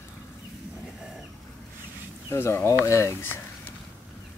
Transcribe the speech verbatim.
Those are all eggs.